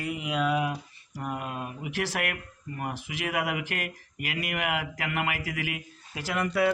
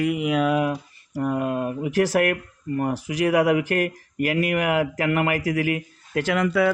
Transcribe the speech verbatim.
विखे साहेब सुजयदादा विखे यांनी त्यांना माहिती दिली. त्याच्यानंतर